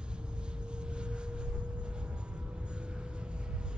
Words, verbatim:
(no speech)